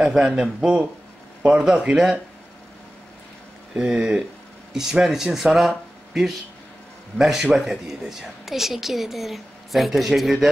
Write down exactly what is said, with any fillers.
efendim bu bardak ile e, içmen için sana bir meşrubat hediye edeceğim. Teşekkür ederim. Ben teşekkür ederim.